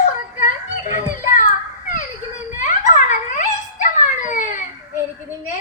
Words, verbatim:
എനിക്ക് നിന്നെ വളരെ ഇഷ്ടമാണ്. എനിക്ക് നിന്നെ